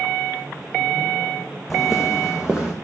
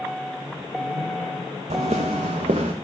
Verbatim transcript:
(no speech)